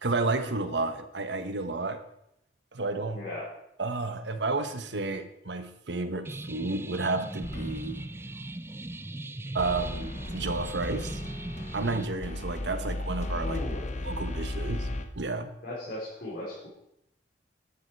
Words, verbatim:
because I like food a lot. I, I eat a lot, so I don't. Yeah. Uh, if I was to say my favorite food would have to be um, jollof rice. I'm Nigerian, so like that's like one of our like Oh, local dishes. Yeah. that's that's cool. That's cool.